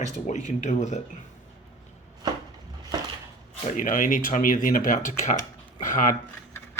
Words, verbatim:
as to what you can do with it. But you know, anytime you're then about to cut hard